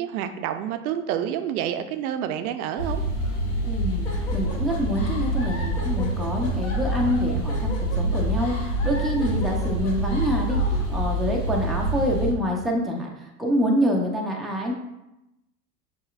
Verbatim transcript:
cái hoạt động mà tương tự giống vậy ở cái nơi mà bạn đang ở hông? Ừm, mình cũng rất muốn chứ, nói chung là mình cũng muốn có những cái bữa ăn để hỏi thăm cuộc sống của nhau. Đôi khi thì giả sử mình vắng nhà đi, ờ, rồi đấy quần áo phơi ở bên ngoài sân chẳng hạn, cũng muốn nhờ người ta là "À, anh